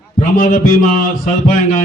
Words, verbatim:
ప్రమాద బీమా సదుపాయంగా